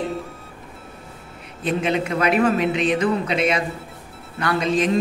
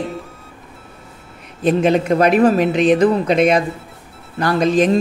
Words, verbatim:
எங்களுக்கு வடிவம் என்று எதுவும் கிடையாது. நாங்கள் எங்